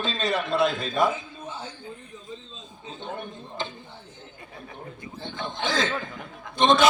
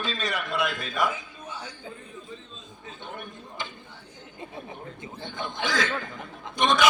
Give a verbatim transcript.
भी मेरा मराई भेजा तुम